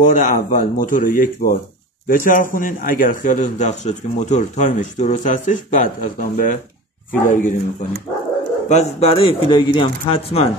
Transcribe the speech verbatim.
بار اول موتور رو یک بار بچرخونین. اگر خیالتون داغ شد که موتور تایمش درست هستش بعد اقدام به فیلر گیری میکنین. و برای فیلر گیری هم حتما